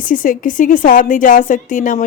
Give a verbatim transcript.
किसी से किसी के साथ नहीं जा सकती, ना